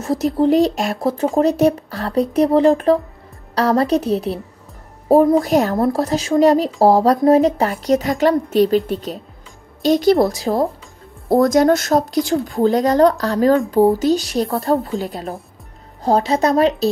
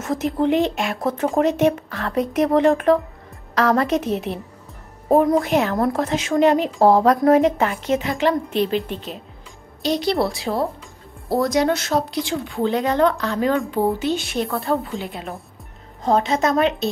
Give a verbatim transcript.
ভূতিগুলি একত্র করে দেব আবেগ দিয়ে বলে উঠল, আমাকে দিয়ে দিন। ওর মুখে এমন কথা শুনে আমি অবাক নয়নে তাকিয়ে থাকলাম দেবের দিকে। এ কি বলছে ও? ও যেন সব কিছু ভুলে গেল, আমি ওর বৌদি সে কথাও ভুলে গেল। হঠাৎ আমার